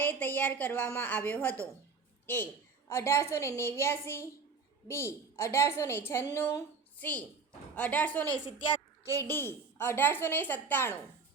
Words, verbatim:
તૈયાર કરવામાં આવ્યો હતો? એ અઢારસો ને નેવ્યાસી, બી અઢારસો ને છન્નું, સી અઢારસો ને સિત્યાસી કે ડી અઢારસો ને સત્તાણું?